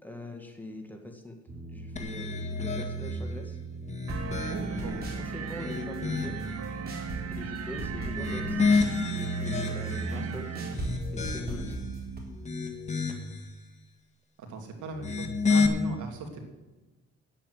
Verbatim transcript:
Euh, je fais de la patine, je fais euh, de la patinage sur glace. J'apprends complètement les charges de jeu, les G P S, les Bordeaux, les Marcel, les Airsoft. Attends, c'est pas la même chose? Ah oui, non, Airsoft est